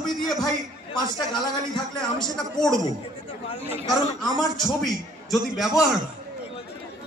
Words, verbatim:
ছবি দিয়ে ভাই পাঁচটা গালাগালি থাকলে আমি সেটা পড়বো, কারণ আমার ছবি যদি ব্যবহার হয়